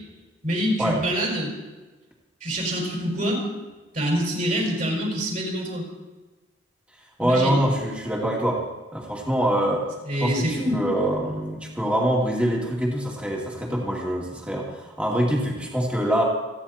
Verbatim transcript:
Mais tu ouais. te balades, tu cherches un truc ou quoi, t'as un itinéraire littéralement qui se met devant toi. Ouais, Imagine. non, non, je, je suis d'accord avec toi. Euh, franchement, euh, je pense Et que c'est tu peux, fou. euh, tu peux vraiment briser les trucs et tout, ça serait, ça serait top. Moi, je, ça serait un vrai kiff. Et puis, je pense que là,